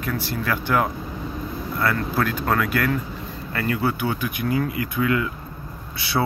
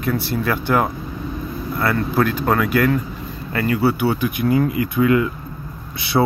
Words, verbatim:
frequency inverter and put it on again and you go to auto tuning, it will show